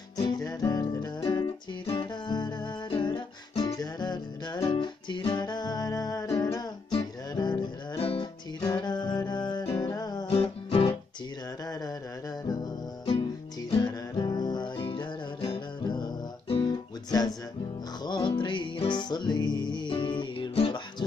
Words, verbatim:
وتزعزع خاطري نص الليل ورحت